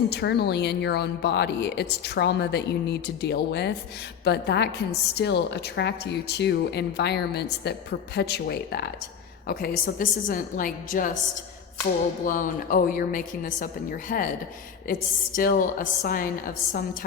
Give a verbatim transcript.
internally in your own body. It's trauma that you need to deal with, but that can still attract you to environments that perpetuate that. Okay, so this isn't like just full-blown, oh, you're making this up in your head. It's still a sign of some type